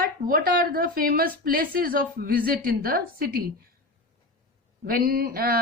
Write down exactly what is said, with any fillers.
What are the famous places of visit in the city? When uh,